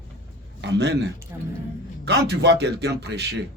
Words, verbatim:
Amen. Amen. Quand tu vois quelqu'un prêcher,